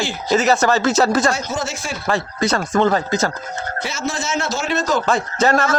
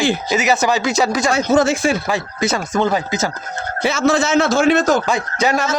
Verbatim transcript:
এদিকে আছে ভাই, পিছান পিছান পুরো দেখছেন ভাই, পিছান শিমুল ভাই পিছান। এই আপনারা জানেন না, ধরে নিবে তো ভাই, জানেন না আপনারা।